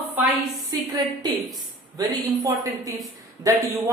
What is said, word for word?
five secret tips, very important tips that you want